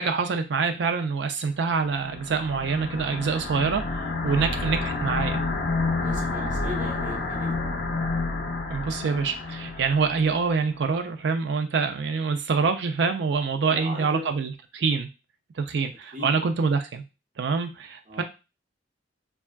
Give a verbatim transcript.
حاجة حصلت معايا فعلًا وقسّمتها على أجزاء معيّنة كده، أجزاء صغيّرة ونج نجحت معايا. كويس خالص، إيه بقى هي الحاجة دي؟ بُص يا باشا، يعني هو هي آه يعني قرار فاهم، هو أنت يعني ما تستغربش فاهم، هو موضوع إيه، آه، ليه أكيد. علاقة بالتدخين، التدخين. هو أنا تدخين. كنت مُدخِّن تمام، ف آه.